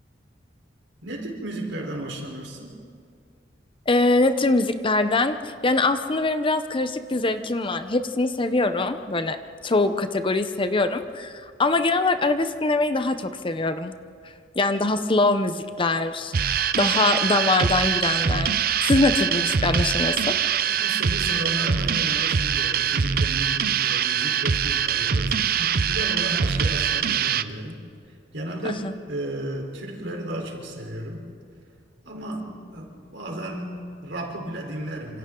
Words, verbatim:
Ne tip müziklerden hoşlanırsın? Ee, ne tür müziklerden? Yani aslında benim biraz karışık bir zevkim var. Hepsini seviyorum. Böyle çoğu kategoriyi seviyorum. Ama genel olarak arabesk dinlemeyi daha çok seviyorum. Yani daha slow müzikler, daha damardan girenler. Siz ne tür müzikler düşünüyorsunuz? İstediği sınırlardan yanında şimdi müziklerin e, müzik ve film arabesk. Ben ona her şeyi aşağı yukarı dinlerim. Genelde e, türküleri daha çok seviyorum. Ama e, bazen rap'ı bile dinlerim.